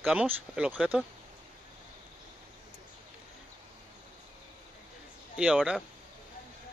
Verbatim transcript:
Sacamos el objeto y ahora